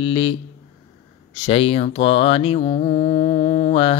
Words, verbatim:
شيطان